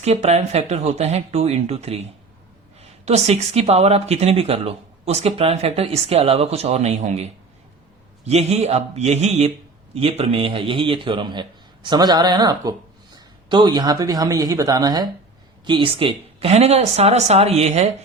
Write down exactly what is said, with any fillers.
इसके prime factor होते हैं टू इंटू थ्री। तो सिक्स की पावर आप कितनी भी कर लो, उसके प्राइम फैक्टर इसके अलावा कुछ और नहीं होंगे। यही अब यही ये ये प्रमेय है, यही ये थ्योरम है। समझ आ रहा है ना आपको? तो यहां पे भी हमें यही बताना है कि इसके कहने का सारा सार ये है